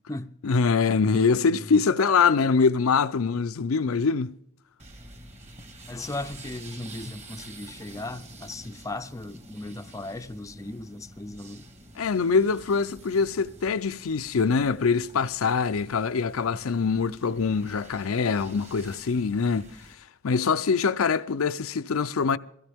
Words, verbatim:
É, ia ser difícil até lá, né? No meio do mato, um monte de zumbi, imagina. Mas você acha que os zumbis iam conseguir chegar assim fácil no meio da floresta, dos rios, das coisas ali? É, no meio da floresta podia ser até difícil, né? Pra eles passarem acaba- e acabar sendo morto por algum jacaré, alguma coisa assim, né? Mas só se jacaré pudesse se transformar.